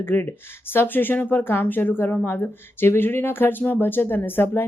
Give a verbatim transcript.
grid સબસ્ટેશનો પર કામ શરૂ કરવામાં આવ્યું, જે વીજળીના ખર્ચમાં બચત અને સપ્લાય